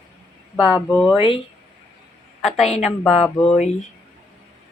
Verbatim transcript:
Baboy, atay ng baboy.